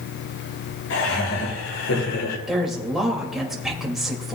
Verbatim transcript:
There's law against picking sick